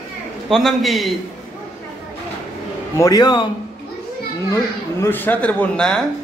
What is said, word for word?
তোর নাম কি? মরিয়ম, নুসরাতের বোন না?